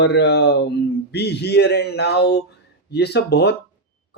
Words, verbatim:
और be here and now, ये सब बहुत